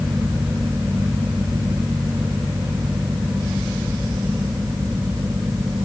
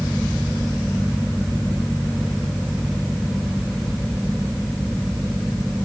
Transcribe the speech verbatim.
(no speech)